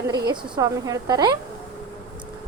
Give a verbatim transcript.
ಅಂದರೆ ಯೇಸು ಸ್ವಾಮಿ ಹೇಳ್ತಾರೆ,